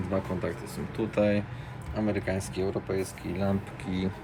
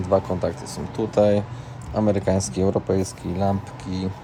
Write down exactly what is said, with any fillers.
Dwa kontakty są tutaj. Amerykański, europejski, lampki.